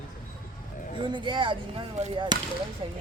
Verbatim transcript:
ಇವನಿಗೆ ಅದು ಇನ್ನೊಂದು